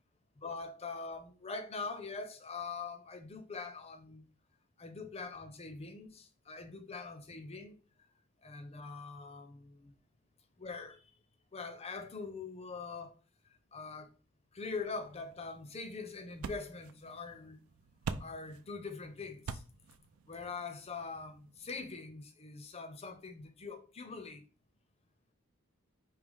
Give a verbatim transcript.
But um, right now, yes, um, I do plan on I do plan on savings. I do plan on saving, and um, where well, I have to uh, uh, clear it up that um, savings and investments are are two different things. Whereas um, savings is um, something that you accumulate